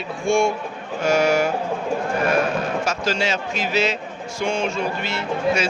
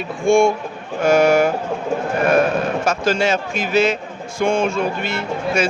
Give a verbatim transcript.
gros euh, euh, partenaires privés sont aujourd'hui présents.